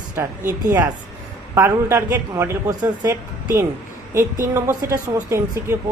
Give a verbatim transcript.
ইতিহাস। পারুল target model question set তিন। এই তিন নম্বর সেটের সমস্ত এমসিকিউ